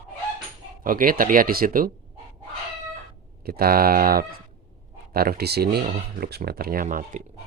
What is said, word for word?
Oke, terlihat di situ. Kita taruh di sini. Oh, lux meternya mati.